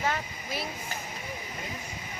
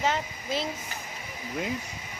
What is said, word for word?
That wings. Wings?